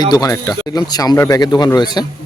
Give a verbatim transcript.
এই দোকান একটা দেখলাম চামড়ার ব্যাগের দোকান রয়েছে।